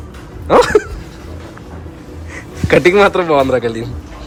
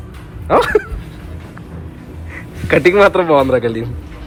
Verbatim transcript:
Cutting మాత్రం బాగుందిరా కలీం.